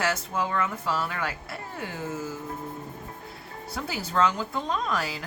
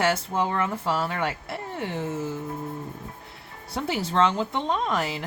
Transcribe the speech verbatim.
test while we're on the phone. They're like, oh, something's wrong with the line.